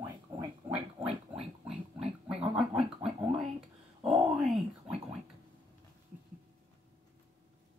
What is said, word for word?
Oink, oink, oink, oink, oink, oink, oink, oink, oink, oink, oink, oink, oink, oink, oink, oink.